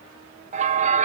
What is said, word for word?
(no speech)